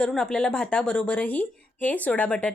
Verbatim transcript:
करून आपल्याला भाताबरोबरही हे सोडा बटाटे